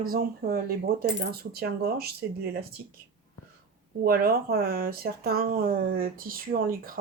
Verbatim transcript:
Par exemple, les bretelles d'un soutien-gorge, c'est de l'élastique. Ou alors, euh, certains euh, tissus en lycra.